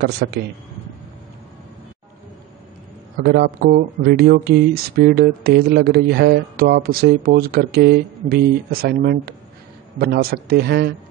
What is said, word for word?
कर सकें। अगर आपको वीडियो की स्पीड तेज़ लग रही है तो आप उसे पॉज करके भी असाइनमेंट बना सकते हैं।